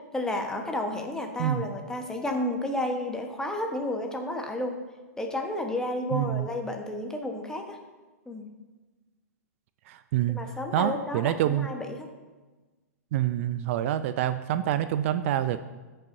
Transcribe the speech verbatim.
Nên là ở cái đầu hẻm nhà tao là Ừm. người ta sẽ giăng một cái dây để khóa hết những người ở trong đó lại luôn, để tránh là đi ra đi vô rồi Ừm. lây bệnh từ những cái vùng khác á. Ừm. Nhưng Ừm, mà xóm tao lúc đó, thì đó nói là hổng chung ai bị hết. Ừm, ừm, hồi đó tụi tao xóm tao nói chung xóm tao thì